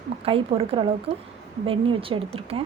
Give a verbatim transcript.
கை பொறுக்கிற அளவுக்கு வெண்ணி வச்சு எடுத்திருக்கேன்.